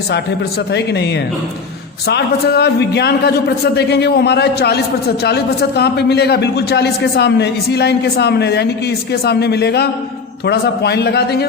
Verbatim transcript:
साठ प्रतिशत है कि नहीं है? साठ प्रतिशत। विज्ञान का जो प्रतिशत देखेंगे वो हमारा है चालीस प्रतिशत। चालीस प्रतिशत कहाँ पे मिलेगा? बिल्कुल चालीस के सामने, इसी लाइन के सामने, यानी कि इसके सामने मिलेगा। थोड़ा सा पॉइंट लगा देंगे,